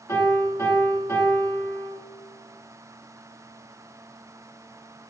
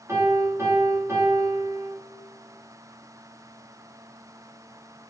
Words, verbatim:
(no speech)